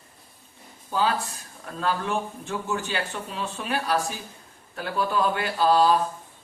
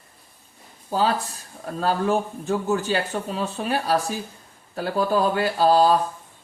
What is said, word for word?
পাঁচ নামলো, যোগ করছি একশো পনেরোর সঙ্গে আশি, তাহলে কত হবে